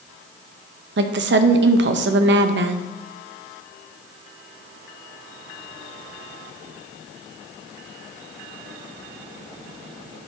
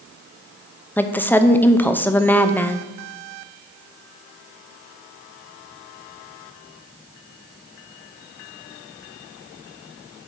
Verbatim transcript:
like the sudden impulse of a madman.